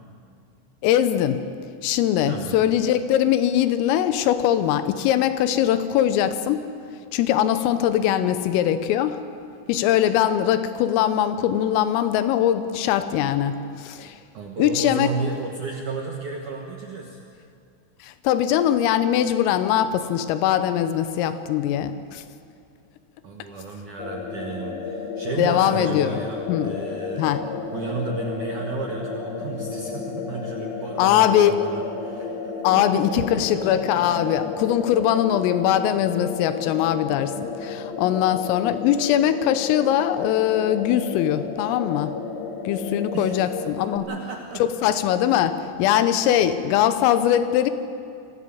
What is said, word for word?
Ezdin. Şimdi söyleyeceklerimi iyi dinle, şok olma. iki yemek kaşığı rakı koyacaksın. Çünkü anason tadı gelmesi gerekiyor. Hiç öyle ben rakı kullanmam, kullanmam deme, o şart yani. üç yemek... Tabii canım, yani mecburen ne yapasın işte, badem ezmesi yaptın diye. Allah'ım yarabbim. Şey Devam ediyorum. Ya, e, ha. Bu yanında benim meyhane var ya. Abi, abi iki kaşık rakı abi. Kulun kurbanın olayım, badem ezmesi yapacağım abi dersin. Ondan sonra üç yemek kaşığı da e, gül suyu, tamam mı? Gül suyunu koyacaksın ama çok saçma değil mi? Yani şey, Gavs Hazretleri